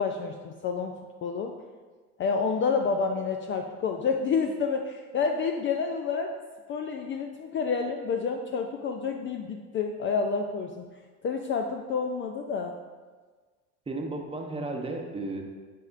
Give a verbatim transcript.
başlamıştım salon futbolu. Hani onda da babam yine çarpık olacak diye isteme. Yani benim genel olarak sporla ilgili tüm kariyerlerim bacağım çarpık olacak diye bitti. Ay Allah korusun. Tabii çarpık da olmadı da. Senin baban herhalde e,